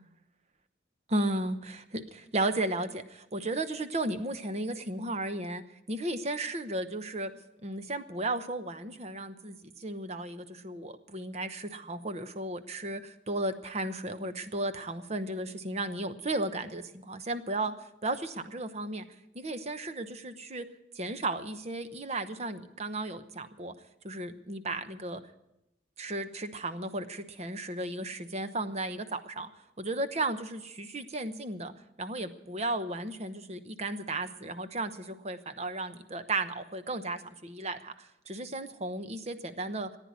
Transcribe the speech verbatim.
嗯，了解了解。我觉得就是就你目前的一个情况而言，你可以先试着就是，嗯，先不要说完全让自己进入到一个就是我不应该吃糖，或者说我吃多了碳水或者吃多了糖分这个事情让你有罪恶感这个情况，先不要不要去想这个方面。你可以先试着就是去减少一些依赖，就像你刚刚有讲过，就是你把那个吃吃糖的或者吃甜食的一个时间放在一个早上。我觉得这样就是循序渐进的，然后也不要完全就是一竿子打死，然后这样其实会反倒让你的大脑会更加想去依赖它。只是先从一些简单的